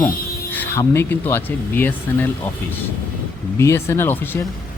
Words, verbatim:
সামনেই কিন্তু আছে বিএসএনএল অফিস। বিএসএনএল অফিসের